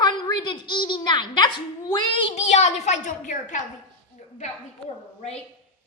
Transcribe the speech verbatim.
hundred eighty-nine. That's way beyond if I don't care about the, about the order, right?